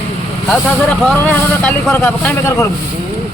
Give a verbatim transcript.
ଆଉ ତା ସାରା ଖର ନା କାଲି ଖର କାଇଁ ବେକାର କରୁଛୁ?